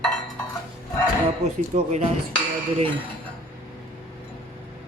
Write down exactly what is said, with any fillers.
Tapos ito kailangan sigurado rin